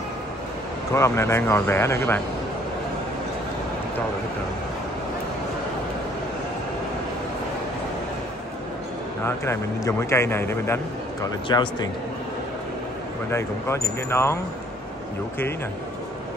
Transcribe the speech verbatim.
Cô ông này đang ngồi vẽ đây các bạn. Cho lại cái trường. Đó, cái này mình dùng cái cây này để mình đánh, gọi là jousting. Bên đây cũng có những cái nón, vũ khí nè.